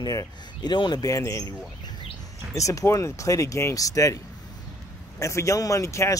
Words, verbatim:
there. You don't want to abandon anyone. It's important to play the game steady. And for Young Money Cash